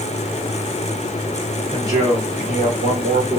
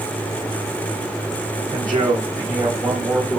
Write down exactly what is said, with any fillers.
And Joe, picking up one more